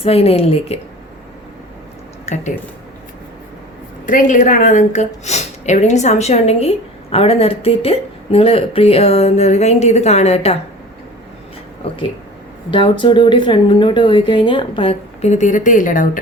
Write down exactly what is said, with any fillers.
Five നയനിലേക്ക് cut ചെയ്തു. ഇത്രയും clear ആണോ നിങ്ങൾക്ക്? എവിടെയെങ്കിലും സംശയം ഉണ്ടെങ്കിൽ അവിടെ നിർത്തിയിട്ട് നിങ്ങൾ പ്രീ റിവൈൻഡ് ചെയ്ത് കാണുക കേട്ടോ. ഓക്കെ, ഡൗട്ട്സോടുകൂടി ഫ്രണ്ട് മുന്നോട്ട് പോയി കഴിഞ്ഞാൽ പിന്നെ തീരത്തേ ഇല്ല ഡൗട്ട്.